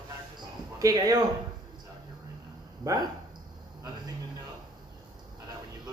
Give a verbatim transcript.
Okay kayo? Ba?